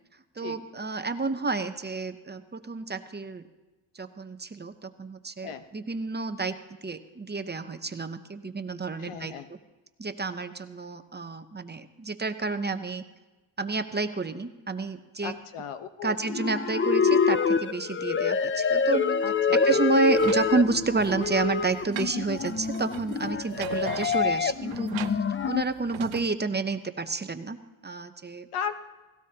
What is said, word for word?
তো ঠিক। আ এমন হয় যে আ প্রথম চাকরির যখন ছিল তখন হচ্ছে হ্যাঁ, বিভিন্ন দায়িত্ব দিয়ে দিয়ে দেয়া হয়েছিল আমাকে। বিভিন্ন ধরনের হ্যাঁ, হ্যাঁ। দায়িত্ব। যেটা আমার জন্য আ মানে যেটার কারণে আমি, আমি এপ্লাই করিনি। আমি যে আচ্ছা, ও কাজের জন্য এপ্লাই করেছি তার থেকে বেশি দিয়ে দেয়া হয়েছিল। তো আচ্ছা, একটা আচ্ছা। সময় যখন বুঝতে পারলাম যে আমার দায়িত্ব বেশি হয়ে যাচ্ছে তখন আমি চিন্তা করলাম যে সরে আসি। কিন্তু উনারা কোনভাবেই এটা মেনে নিতে পারছিলেন না। আ যে তার